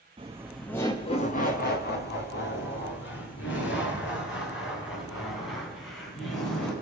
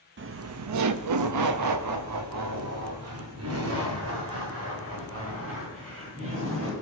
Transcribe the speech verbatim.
(no speech)